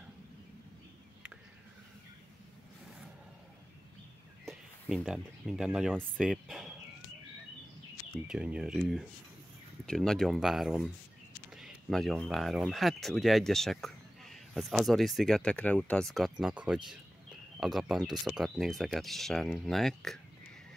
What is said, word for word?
Minden, minden nagyon szép, gyönyörű. Úgyhogy nagyon várom, nagyon várom. Hát ugye egyesek az Azori-szigetekre utazgatnak, hogy agapantuszokat nézegessenek.